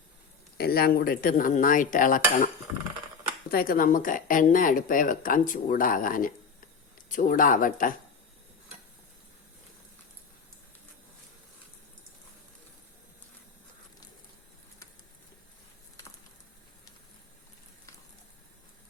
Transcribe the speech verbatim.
എല്ലാം കൂടി ഇട്ട് നന്നായിട്ട് ഇളക്കണം. അപ്പോഴത്തേക്ക് നമുക്ക് എണ്ണ അടുപ്പേ വെക്കാം ചൂടാകാൻ. ചൂടാവട്ടെ.